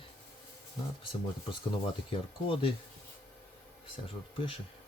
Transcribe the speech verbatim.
Надписи, можете просканувати ку ар коди. Все ж от пише.